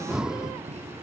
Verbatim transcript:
(no speech)